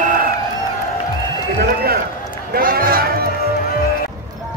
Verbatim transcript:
Kita lihat.